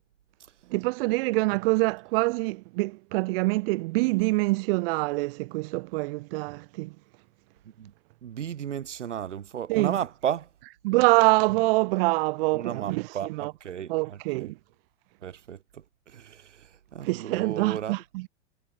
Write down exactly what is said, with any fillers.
Ti posso dire che è una cosa quasi bi- praticamente bidimensionale, se questo può aiutarti. Bidimensionale, un fo- una Sì, mappa? bravo, bravo, Una mappa, bravissimo. ok, ok, Ok, perfetto. ti sei andata. Allora,